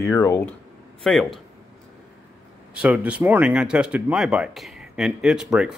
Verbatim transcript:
year old failed. So this morning I tested my bike and its brake